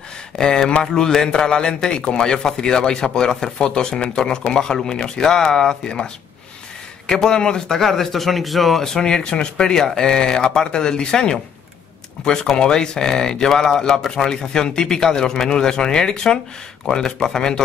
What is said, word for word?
eh, más luz le entra a la lente y con mayor facilidad vais a poder hacer fotos en entornos con baja luminosidad y demás. ¿Qué podemos destacar de estos Sony, Sony Ericsson Xperia eh, aparte del diseño? Pues como veis eh, lleva la, la personalización típica de los menús de Sony Ericsson con el desplazamiento